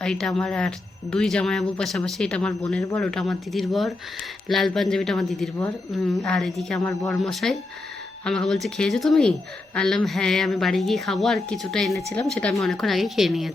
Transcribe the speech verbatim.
এইটা আমার আর দুই জামাইবাবু পাশাপাশি, এটা আমার বোনের বর, ওটা আমার দিদির বর, লাল পাঞ্জাবিটা আমার দিদির বর, আর এদিকে আমার বর মশাই আমাকে বলছে খেয়েছো তুমি? আনলাম হ্যাঁ, আমি বাড়ি গিয়ে খাবো, আর কিছুটা এনেছিলাম সেটা আমি অনেকক্ষণ আগে খেয়ে নিয়েছি।